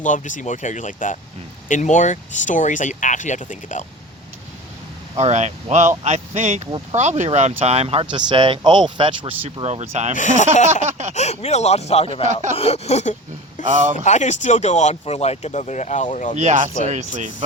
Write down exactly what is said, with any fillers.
love to see more characters like that mm. in more stories that you actually have to think about. All right. Well, I think we're probably around time. Hard to say. Oh, Fetch, we're super over time. We had a lot to talk about. um, I can still go on for like another hour on yeah, this. Yeah, seriously. But